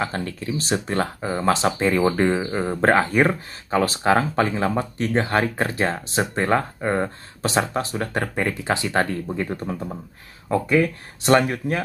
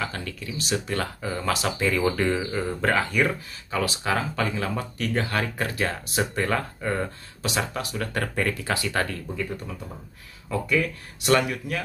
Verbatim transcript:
akan dikirim setelah uh, masa periode uh, berakhir. Kalau sekarang paling lambat tiga hari kerja setelah uh, peserta sudah terverifikasi tadi, begitu teman-teman. Oke, selanjutnya